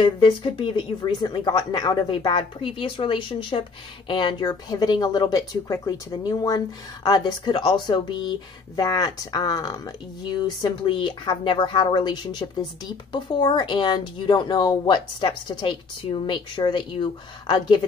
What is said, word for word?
This could be that you've recently gotten out of a bad previous relationship and you're pivoting a little bit too quickly to the new one. Uh, this could also be that um, you simply have never had a relationship this deep before and you don't know what steps to take to make sure that you uh, give it